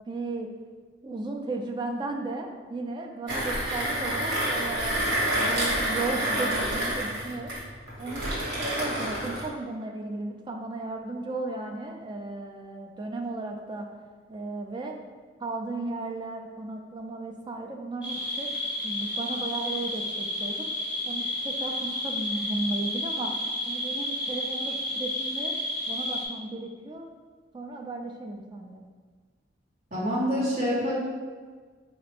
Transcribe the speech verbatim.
bir uzun tecrübenden de yine bana göstermiş olduğu yol düşünüyorum. Onun için çok bununla ilgili lütfen bana yardımcı ol yani ee, dönem olarak da ee, ve kaldığın yerler, konaklama vesaire bunlar hepsi bana bayağı yol göstermiş oldu. Onun için tekrar konuşabilirim bununla ilgili ama hani benim telefonda süresinde ona bakmam gerekiyor. Sonra haberleşelim seninle. Tamamdır, şey yapalım.